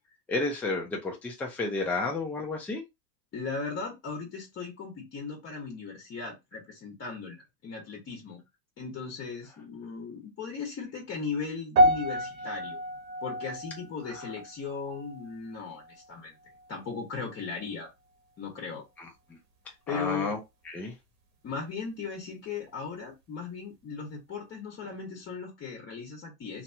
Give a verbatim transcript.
¿Eres, eh, deportista federado o algo así? La verdad, ahorita estoy compitiendo para mi universidad, representándola en atletismo. Entonces, mm, podría decirte que a nivel universitario, porque así tipo de selección, no, honestamente. Tampoco creo que la haría, no creo. Ah, Pero okey. más bien te iba a decir que ahora, más bien, los deportes no solamente son los que realizas actividades